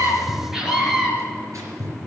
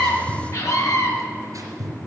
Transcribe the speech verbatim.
(no speech)